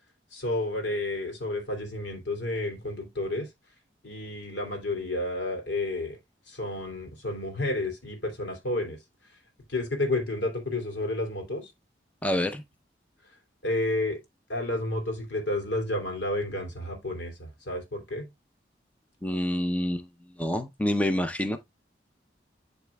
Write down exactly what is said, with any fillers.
sobre, sobre fallecimientos en conductores y la mayoría eh, son, son mujeres y personas jóvenes. ¿Quieres que te cuente un dato curioso sobre las motos? A ver. Eh, a las motocicletas las llaman la venganza japonesa. ¿Sabes por qué? Mm, no, ni me imagino.